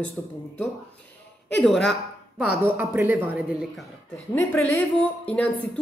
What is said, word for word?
questo punto ed ora vado a prelevare delle carte. Ne prelevo innanzitutto